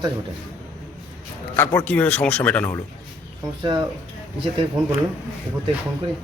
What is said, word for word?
ঘটে। তারপর কীভাবে সমস্যা মেটানো হলো? সমস্যা নিচে থেকে ফোন করলো, উপর থেকে ফোন করে